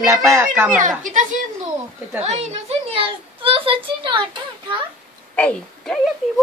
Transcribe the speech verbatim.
La mira, mira, cámara. ¿Qué está haciendo? ¿Qué está haciendo? Ay, no sé ni a... ¿Todos chinos acá, acá? Ey, cállate.